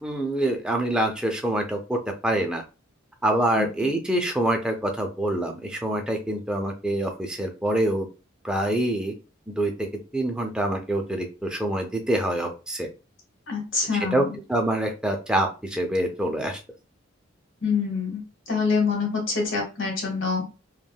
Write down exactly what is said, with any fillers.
হুম, এ আমি লাঞ্চের সময়টা করতে পারি না। আবার হুম, হুম। এই যে সময়টার কথা বললাম, এই সময়টায় কিন্তু আমাকে অফিসের পরেও প্রায়ই দুই থেকে তিন ঘন্টা আমাকে অতিরিক্ত সময় দিতে হয় অফিসে। আচ্ছা। সেটাও কিন্তু আমার একটা চাপ হিসেবে চলে আসতেছে। হুম, তাহলে মনে হচ্ছে যে আপনার জন্য